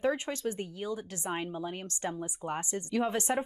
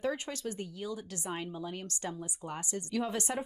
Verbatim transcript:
Third choice was the Yield Design Millennium Stemless Glasses. You have a set of